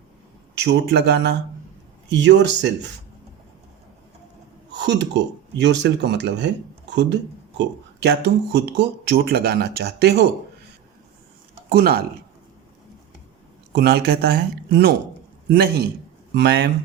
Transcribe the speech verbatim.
चोट लगाना, your self खुद को, योर सेल्फ का मतलब है खुद को, क्या तुम खुद को चोट लगाना चाहते हो? कुणाल, कुणाल कहता है नो, नहीं मैम